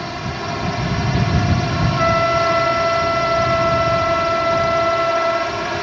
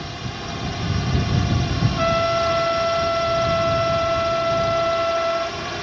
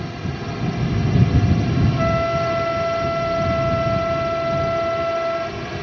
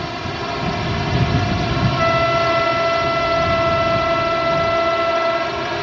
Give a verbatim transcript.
(no speech)